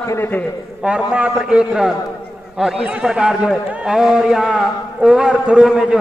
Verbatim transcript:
खेले थे और मात्र एक रन, और इस प्रकार जो है और यहाँ ओवर थ्रो में जो